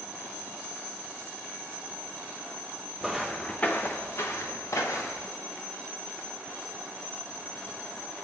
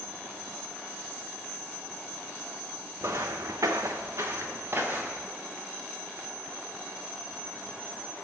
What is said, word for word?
(no speech)